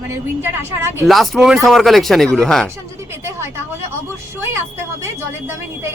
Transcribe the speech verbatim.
মানে উইন্টার আসার আগে লাস্ট মোমেন্ট সামার কালেকশন এগুলো। হ্যাঁ, যদি পেতে হয় তাহলে অবশ্যই আসতে হবে, জলের দামে নিতে